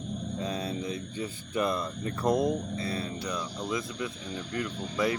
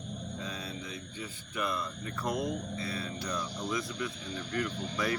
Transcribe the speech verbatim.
and they just uh, Nicole and uh, Elizabeth and their beautiful baby.